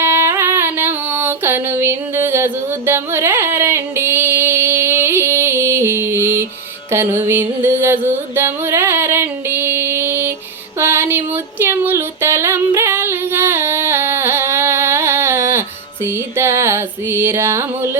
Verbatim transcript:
నము కను విందుగా చూద్దామురా రండి కను విందుగా చూద్దామురా రండి వాని ముత్యములు తలంబ్రాలుగా సీతా శ్రీరాములు